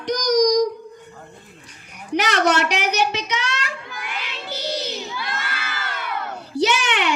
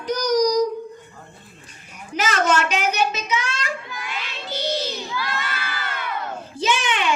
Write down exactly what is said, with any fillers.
two. Now what has it become? twenty. Wow. Yes.